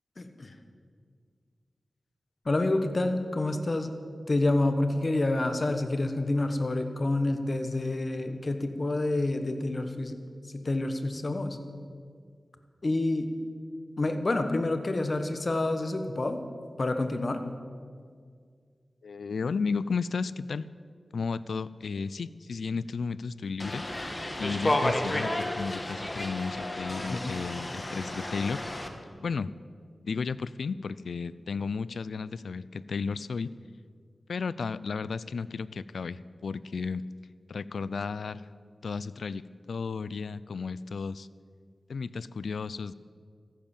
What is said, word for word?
Hola amigo, ¿qué tal? ¿Cómo estás? Te llamaba porque quería saber si querías continuar sobre con el test de qué tipo de, de Taylor Swift, si Taylor Swift somos. Y me- bueno, primero quería saber si estás desocupado para continuar. Eh, hola amigo, ¿cómo estás? ¿Qué tal? ¿Cómo va todo? Eh, sí, sí, sí, en estos momentos estoy libre There's y twelve, I need dispuesto three. a que como ya casi terminemos el, Taylor- el, el test de Taylor. Bueno, digo ya por fin porque tengo muchas ganas de saber qué Taylor soy, pero ta- la verdad es que no quiero que acabe porque recordar toda su trayectoria, como estos temitas curiosos